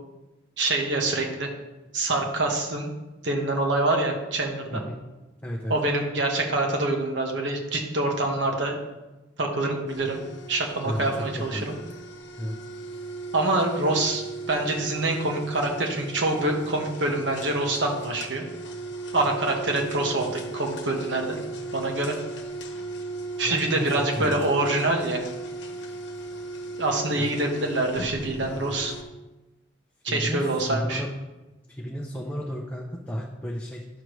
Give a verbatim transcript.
şey diye sürekli sarkasm denilen olay var ya Chandler'da. Evet, evet. O benim gerçek hayata da uygun biraz. Böyle ciddi ortamlarda takılırım, bilirim. Şaka maka evet, yapmaya çalışırım. Evet. Ama Ross bence dizinin en komik karakteri, çünkü çoğu bölüm, komik bölüm bence Ross'tan başlıyor. Ana karakter hep Ross oldu komik bölümlerde bana göre. Phoebe de birazcık böyle orijinal ya. Aslında iyi gidebilirlerdi Phoebe'den Ross. Keşke öyle olsaymış. Phoebe'nin sonlara doğru kanka daha böyle şey